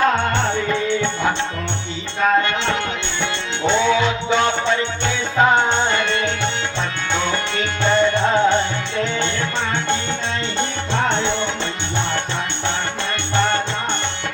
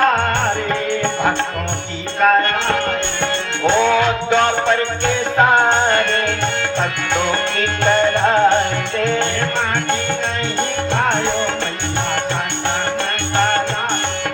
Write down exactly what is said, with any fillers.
भक्तों की कराए वो द्वापर के सारे भक्तों की कराए माटी नहीं खायो मैया